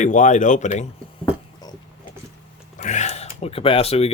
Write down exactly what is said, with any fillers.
wide opening. What capacity we got?